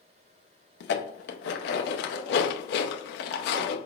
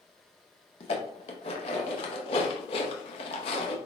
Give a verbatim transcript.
(no speech)